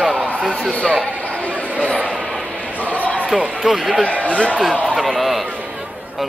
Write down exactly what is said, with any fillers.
先週さ、今日今日いるいるって言ってたから。